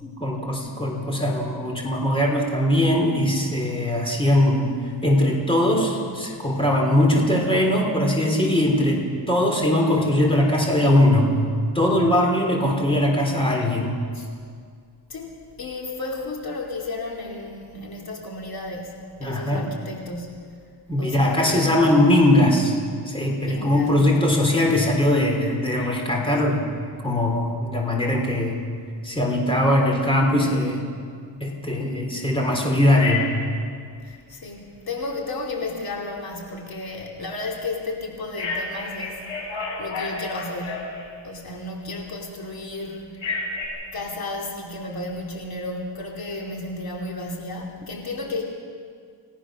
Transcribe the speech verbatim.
con, cos, con cosas mucho más modernas también, y se hacían entre todos, se compraban muchos terrenos, por así decir, y entre todos se iban construyendo la casa de a uno. Todo el barrio le construía la casa a alguien. Sí, y fue justo lo que hicieron en, en estas comunidades, esos arquitectos. Mira, acá se llaman mingas, ¿sí? Es como un proyecto social que salió de, de rescatar como la manera en que se habitaba en el campo y se, este, se era más solidario. Sí, tengo que, tengo que investigarlo más porque la verdad es que este tipo de temas es lo que yo quiero hacer. O sea, no quiero construir casas y que me paguen mucho dinero. Creo que me sentiría muy vacía. Que entiendo que